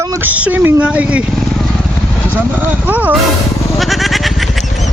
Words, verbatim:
Mag-swimming nga eh. Kasama ah. Oo.